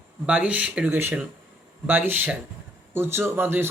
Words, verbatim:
Bagish education Bagish sir উচ্চ মাধ্যমিক